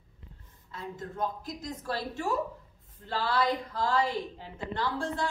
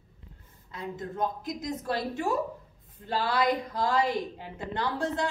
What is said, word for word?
And the rocket is going to fly high, and the numbers are